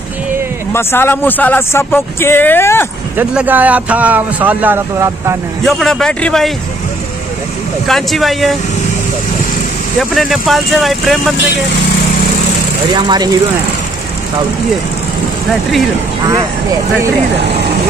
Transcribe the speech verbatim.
मसाला मुसाला सब ओके। जब लगाया था मसाला तो राता ने। ये अपना बैटरी भाई कांची भाई है, ये अपने नेपाल से भाई प्रेम बंदे के, और ये हमारे हीरो हैं सब। ये बैटरी हीरो, बैटरी हीरो।